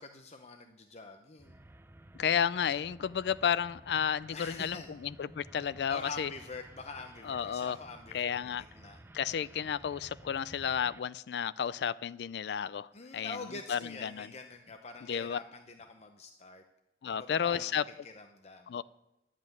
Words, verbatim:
Ka dun sa mga nagjo-jogging. Kaya nga, eh, yung kumbaga parang, ah, hindi ko rin alam kung introvert talaga O ako kasi ambivert, baka ambivert, oo, isa ako kaya ambivert na nga. gitna. Kasi kinakausap ko lang sila once na kausapin din nila ako, Hmm, oo ayan yung gets ko parang yan, may gano'n, ganon nga parang 'di ba? nahirapan din ako mag-start, Oo, kumbaga pero parang sa pag nakikiramdam. o